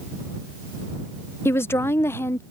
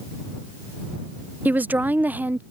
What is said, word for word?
He was drawing the hand